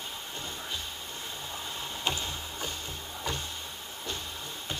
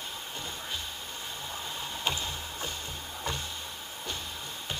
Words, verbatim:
(no speech)